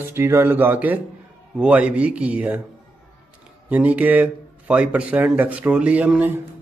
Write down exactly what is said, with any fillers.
steroid लगा के वो आई वी की है, यानी कि फाइव परसेंट डेक्स्ट्रोल ली हमने,